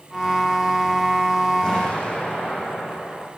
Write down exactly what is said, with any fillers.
(no speech)